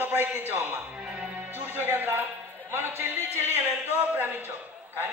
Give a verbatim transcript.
ప్రయత్నించామమ్మా. చూడు చూడేంద్ర, మనం చెల్లి చెల్లి అని ఎంతో ప్రేమించాం.